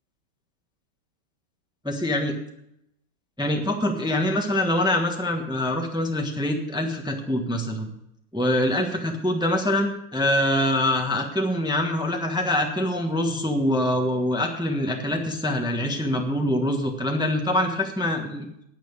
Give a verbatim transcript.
بس يعني يعني فكر يعني مثلا لو انا مثلا آه، رحت مثلا اشتريت ألف كتكوت مثلا، والألف كتكوت ده مثلا أه هأكلهم يا عم، هقول لك على حاجة، هأكلهم رز و... و... وأكل من الأكلات السهلة، العيش المبلول والرز والكلام ده اللي طبعا الفراخ ما